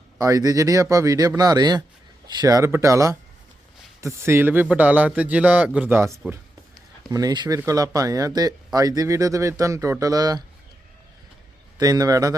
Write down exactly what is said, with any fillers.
ਅੱਜ ਦੀ ਜਿਹੜੀ ਆਪਾਂ ਵੀਡੀਓ ਬਣਾ ਰਹੇ ਆ ਸ਼ਹਿਰ ਬਟਾਲਾ, ਤਹਿਸੀਲ ਵੀ ਬਟਾਲਾ ਤੇ ਜ਼ਿਲ੍ਹਾ ਗੁਰਦਾਸਪੁਰ। ਮਨੀਸ਼ ਵੀਰ ਕੋਲ ਆਪਾਂ ਆਏ ਆ ਤੇ ਅੱਜ ਦੀ ਵੀਡੀਓ ਦੇ ਵਿੱਚ ਤੁਹਾਨੂੰ ਟੋਟਲ ਤਿੰਨ ਵੈੜਾਂ